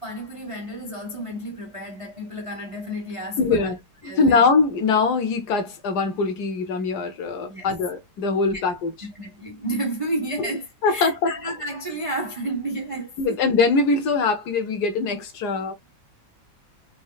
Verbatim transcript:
Pani Puri vendor is also mentally prepared that people are gonna definitely ask for Yeah. that So eventually. now now he cuts a one puri ki from your uh, Yes. other the whole Yes, package. definitely. Definitely, yes. That has actually happened, yes. And then we feel so happy that we get an extra.